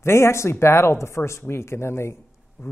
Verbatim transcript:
They actually battled the first week, and then they